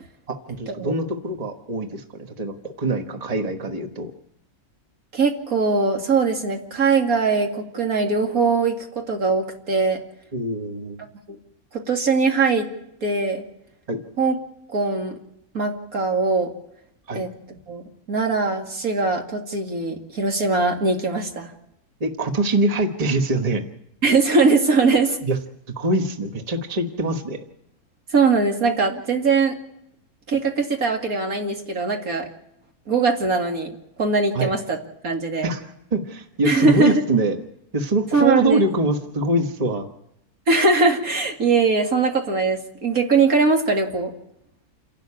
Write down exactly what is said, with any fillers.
あ、本当ですか。どんなところが多いですかね。例えば国内か海外かで言うと。結構、そうですね。海外、国内両方行くことが多くて、おー、今年に入って、はい、香港、マッカオ、はい。えっと、奈良、滋賀、栃木、広島に行きました。え、今年に入ってですよね。そうです、そうです。いや、すごいですね。めちゃくちゃ行ってますね。そうなんです。なんか全然計画してたわけではないんですけど、なんかごがつなのにこんなに行っはい。てましたって感じで。いや、すごいですね。いや、そのそうな行動力んです。もすごいっすわ。いえいえ、そんなことないです。逆に行かれますか、旅行。